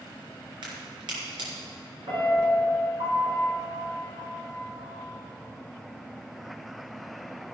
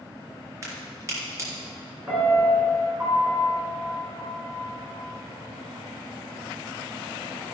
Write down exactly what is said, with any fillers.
(no speech)